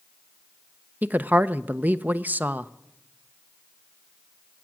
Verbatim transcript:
He could hardly believe what he saw.